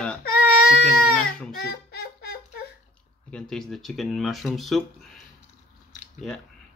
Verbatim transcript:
Uh, chicken mushroom soup. I can taste the chicken mushroom soup. Yeah.